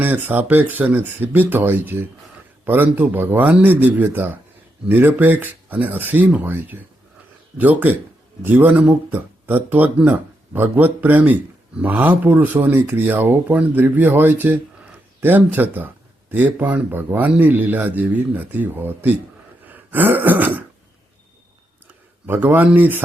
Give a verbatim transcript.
સાપેક્ષ અને સીમિત હોય છે, પરંતુ ભગવાનની દિવ્યતા નિરપેક્ષ અને અસીમ હોય છે. જોકે જીવનમુક્ત, તત્વજ્ઞ, ભગવત પ્રેમી મહાપુરુષોની ક્રિયાઓ પણ દિવ્ય હોય છે, તેમ છતાં તે પણ ભગવાનની લીલા જેવી નથી હોતી. ભગવાનની